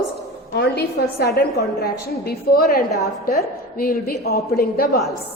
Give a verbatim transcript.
only for sudden contraction. Before and after we will be opening the valves.